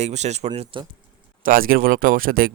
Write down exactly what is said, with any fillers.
দেখবে শেষ পর্যন্ত। তো আজকের ব্লগটা অবশ্যই দেখবে।